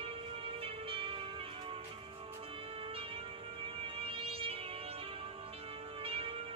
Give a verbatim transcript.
(no speech)